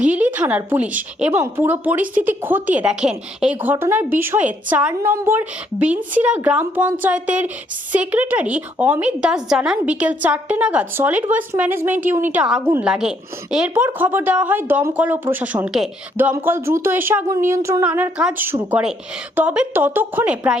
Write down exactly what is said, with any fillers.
হিলি থানার পুলিশ এবং পুরো পরিস্থিতি খতিয়ে দেখেন। এই ঘটনার বিষয়ে চার নম্বর বিনসিরা গ্রাম পঞ্চায়েতের সেক্রেটারি অমিত দাস জানান, বিকেল চারটে নাগাদ সলিড ওয়েস্ট ম্যানেজমেন্ট ইউনিটে আগুন লাগে। এরপর খবর দেওয়া হয় দমকল ও প্রশাসনকে। দমকল দ্রুত এসে আগুন নিয়ন্ত্রণ আনার কাজ শুরু করে। তবে ততক্ষণে প্রায়